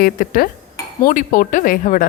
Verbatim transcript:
சேர்த்துட்டு மூடி போட்டு வேக விடணும்.